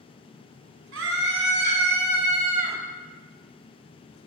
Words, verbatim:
(no speech)